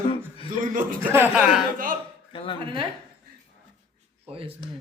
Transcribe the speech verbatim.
দুই নষ্ট খেললাম